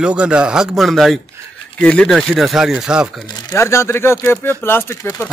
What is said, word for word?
लोगों का हक बनता है कि लीडर शीडर सारियां साफ करें यार। जहाँ तरीका के पे प्लास्टिक पेपर